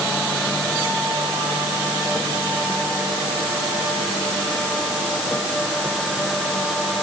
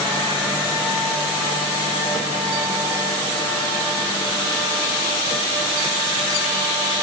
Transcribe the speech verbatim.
(no speech)